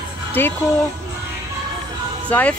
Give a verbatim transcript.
Deko, Seife.